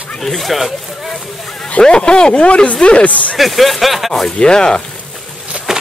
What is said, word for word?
Whoa, what is this? Oh, yeah.